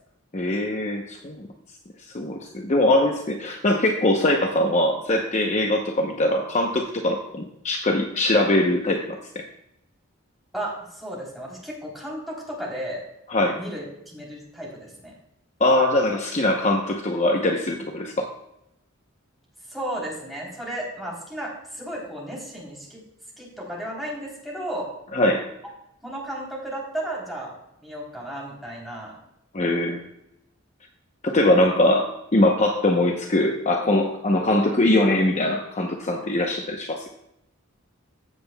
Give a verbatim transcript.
ええ、そうなんですね。すごいですね。でもあれですね。なんか結構、さやかさんは、そうやって映画とか見たら、監督とかのこともしっかり調べるタイプなんですね。あ、そうですね。私結構監督とかではい。見る、決めるタイプですね。ああ、じゃあなんか好きな監督とかがいたりするってことですか？そうですね。それ、まあ好きな、すごいこう熱心に好き、好きとかではないんですけど、はい。この監督だったら、じゃあ見ようかな、みたいな。ええ。例えばなんか、今パッと思いつく、あ、この、あの監督いいよね、みたいな監督さんっていらっしゃったりします？